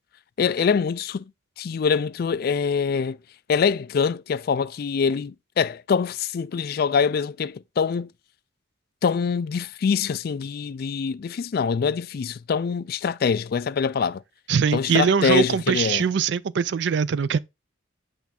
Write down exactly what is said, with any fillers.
Ele ele é muito sutil, ele é muito, eh, elegante a forma que ele é tão simples de jogar e ao mesmo tempo tão tão difícil, assim, de de difícil não, ele não é difícil, tão estratégico, essa é a melhor palavra. Tão Sim, e ele é um jogo estratégico que ele é. competitivo sem competição direta, né? O que é